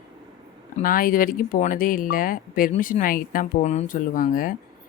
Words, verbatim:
நான் இது வரைக்கும் போனதே இல்லை, பெர்மிஷன் வாங்கிட்டு தான் போகணுன்னு சொல்லுவாங்க.